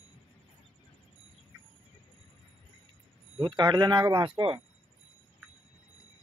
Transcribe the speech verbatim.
दूध काट लेना को भैंस को।